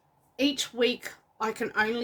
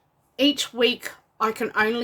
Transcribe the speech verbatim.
Each week I can only